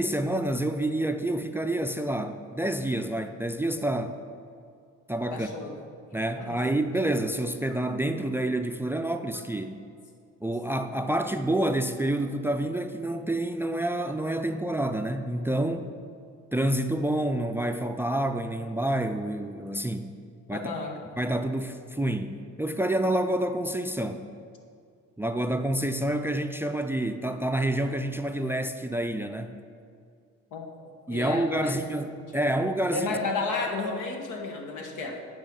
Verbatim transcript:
semanas eu viria aqui, eu ficaria, sei lá, dez dias, vai, dez dias tá, tá bacana, né? Aí, beleza, se hospedar dentro da ilha de Florianópolis, que o, a, a parte boa desse período que tu tá vindo é que não tem, não é a, não é a temporada, né? Então, trânsito bom, não vai faltar água em nenhum bairro, assim, vai tá, vai tá tudo fluindo. Eu ficaria na Lagoa da Conceição. Lagoa da Conceição é o que a gente chama de, tá, tá na região que a gente chama de leste da ilha, né? E é um lugarzinho, é, é um lugarzinho. É mais badalado normalmente ou é menos, mais quieto?